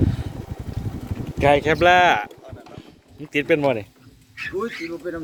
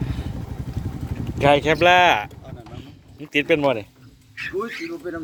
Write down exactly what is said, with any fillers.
ไก่แคปล่ามันติดเป็นบ่นี่